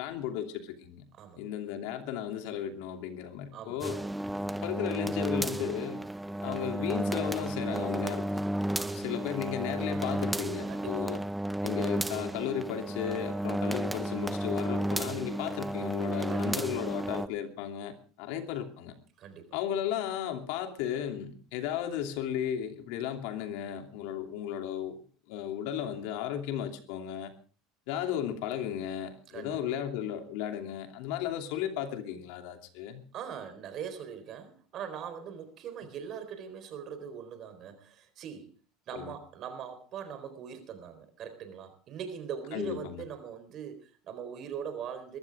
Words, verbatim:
Plan போட்டு வச்சுட்டு இருக்கீங்க. இந்தந்த நேரத்தை நான் வந்து செலவிடணும் அப்படிங்கிற மாதிரி. இப்போ இப்போ இருக்கிற இளைஞர்கள் வந்து அவங்க வீண் செலவு தான் செய்கிறாங்க. சில பேர் நீங்கள் நேரிலே பார்த்துருப்பீங்க. நீங்கள் க கல்லூரி படித்து அப்புறம் கல்லூரி படித்து முடிச்சுட்டு வர்றப்பலாம் நீங்கள் பார்த்துருப்பீங்க. உங்களோட நண்பர்களோட வட்டாரத்தில் இருப்பாங்க. நிறைய பேர் இருப்பாங்க. கண்டிப்பா. அவங்களெல்லாம் பார்த்து ஏதாவது சொல்லி இப்படிலாம் பண்ணுங்க. உங்களோட உங்களோட அ உடல வந்து ஆரோக்கியமா வச்சுக்கோங்க. ஏதாவது ஒண்ணு பழகுங்க. ஏதோ ஒரு கண்டிப்பா. விளையாட்டு விளா விளையாடுங்க. அந்த மாரிலாம் ஏதாவது சொல்லி பார்த்துருக்கீங்களா ஏதாச்சு? ஆ நெறைய சொல்லியிருக்கேன். ஆனா நான் வந்து முக்கியமா எல்லார்கிட்டயுமே சொல்றது ஒண்ணுதாங்க. சி நம்ம சொல்லுங்க. நம்ம அப்பா நமக்கு உயிர் தந்தாங்க. கரெக்ட்டுங்களா? இன்னைக்கு இந்த உயிர வந்து கண்டிப்பாங்க. நம்ம வந்து நம்ம உயிரோட வாழ்ந்து